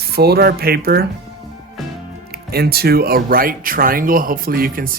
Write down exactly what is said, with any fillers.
fold our paper into a right triangle. Hopefully you can see